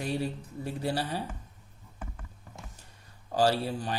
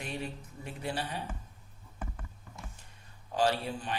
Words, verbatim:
सही लिख देना है और ये